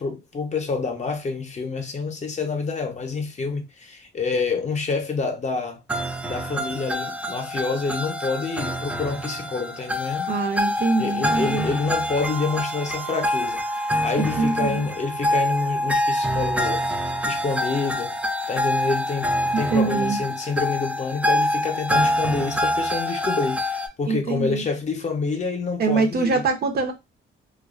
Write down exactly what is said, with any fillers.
pro, pro pessoal da máfia em filme, assim, eu não sei se é na vida real, mas em filme, é, um chefe da, da, da família ali, mafiosa, ele não pode procurar um psicólogo, tá entendendo? Ah, entendi. Ele, ele, ele não pode demonstrar essa fraqueza. Aí ele fica indo, ele fica indo nos psicólogos escondido, tá entendendo? Ele tem, tem problema de síndrome do pânico, aí ele fica tentando esconder isso para as pessoas não descobrirem. Porque entendi. Como ele é chefe de família, ele não é, pode... Mas tu já tá contando